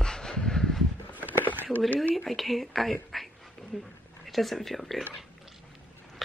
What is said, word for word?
I literally, I can't, I, I, it doesn't feel real.